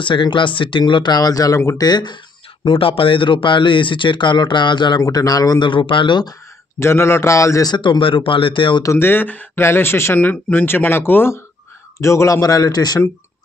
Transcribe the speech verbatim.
Second class సిట్టింగ్లో travel చేయాలనుకుంటే నూట పదహైదు రూపాయలు, ఏసీ చైర్ కార్లో ట్రావెల్ చేయాలనుకుంటే నాలుగు వందల రూపాయలు, జనరల్లో ట్రావెల్ చేస్తే తొంభై రూపాయలు అయితే అవుతుంది. రైల్వే స్టేషన్ నుంచి మనకు జోగులాంబ రైల్వే స్టేషన్